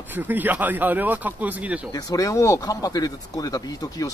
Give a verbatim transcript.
いや、あれはかっこよすぎでしょ。で、それを間髪入れず突っ込んでたビートきよし